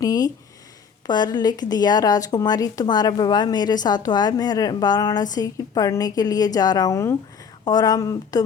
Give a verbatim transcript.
पर लिख दिया, राजकुमारी तुम्हारा विवाह मेरे साथ हुआ है, मैं वाराणसी पढ़ने के लिए जा रहा हूँ और हम तुम